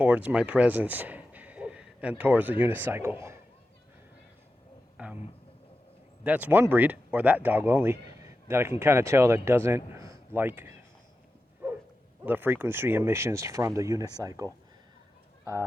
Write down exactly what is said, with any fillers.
towards my presence and towards the unicycle. Um, that's one breed, or that dog only, that I can kind of tell that doesn't like the frequency emissions from the unicycle.